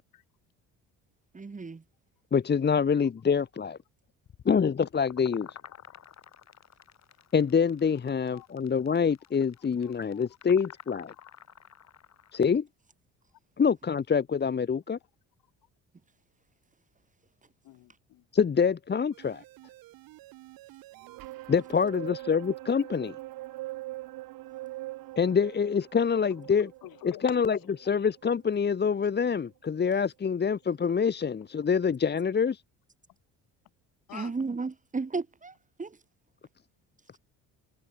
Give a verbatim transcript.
Mhm. which is not really their flag. It's the flag they use. And then they have on the right is the United States flag. See? No contract with America. It's a dead contract. They're part of the service company. And they it's kind of like they're it's kind of like the service company is over them because they're asking them for permission. So they're the janitors. Mhm.